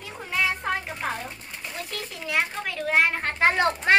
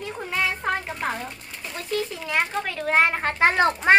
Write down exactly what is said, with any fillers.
ที่คุณแม่ซ่อนกระเป๋ากุชชี่ชิ้นนี้ก็ไปดูได้นะคะตลกมาก